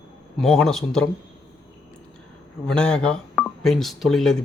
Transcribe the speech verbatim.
மோகன சுந்தரம், விநாயகா பெயிண்ட்ஸ் தொழிலதிபர்.